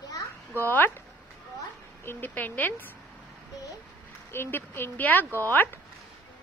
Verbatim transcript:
got independence. India got